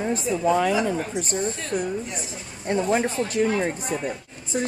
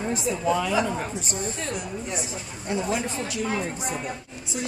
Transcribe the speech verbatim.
There's the wine and the preserved foods and the wonderful junior exhibit. So